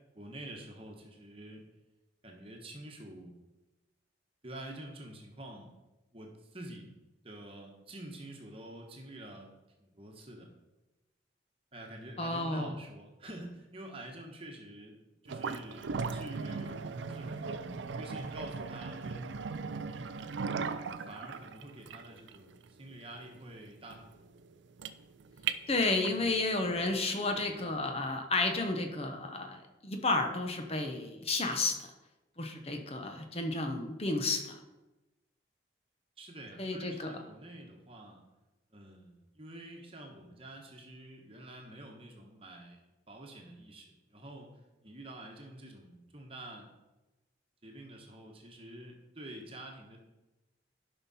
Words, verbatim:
国内的时候，其实感觉亲属得癌症这种情况，我自己的近亲属都经历了挺多次的。哎呀，感觉感觉不太好哦，说，因为癌症确实就是治愈是很难的，就是你告诉他会很好，反而可能会给他的这个心理压力会大很多。对，因为也有人说这个呃，癌症这个一半儿都是被吓死的，不是这个真正病死的。是的呀，所以特别是在国这个内的话，嗯，因为像我们家其实原来没有那种买保险的意识，然后你遇到癌症这种重大疾病的时候，其实对家庭的